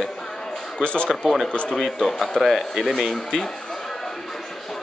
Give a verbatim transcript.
Questo scarpone è costruito a tre elementi